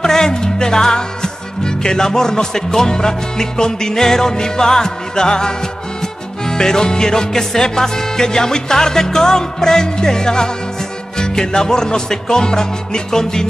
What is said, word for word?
Aprenderás que el amor no se compra ni con dinero ni vanidad. Pero quiero que sepas que ya muy tarde comprenderás que el amor no se compra ni con dinero